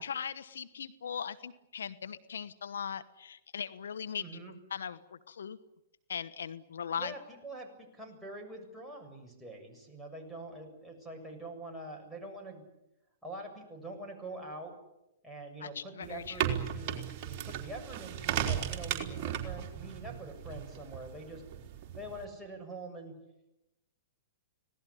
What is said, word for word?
try to see people. I think the pandemic changed a lot, and it really made people Mhm. kind of recluse and and rely Yeah, people have become very withdrawn these days, you know, they don't it it's like they don't wanna they don't wanna a lot of people don't wanna go out and, you know, Much put the very effort true. into put the effort into, like, you know, meeting a friend meeting up with a friend somewhere. They just they wanna sit at home and